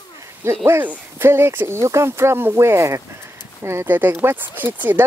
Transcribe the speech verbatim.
You, well, Felix, you come from where? Uh, the, the, what's